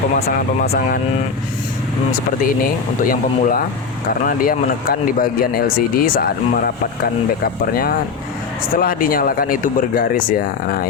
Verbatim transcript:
pemasangan-pemasangan hmm, seperti ini untuk yang pemula, karena dia menekan di bagian L C D saat merapatkan backupernya. Setelah dinyalakan itu bergaris ya. Nah,